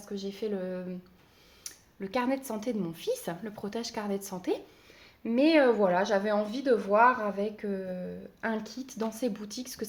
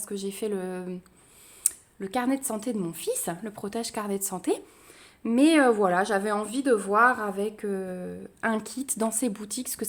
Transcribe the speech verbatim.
parce que j'ai fait le, le carnet de santé de mon fils, le Protège carnet de santé. Mais euh, voilà, j'avais envie de voir avec euh, un kit dans ces boutiques ce que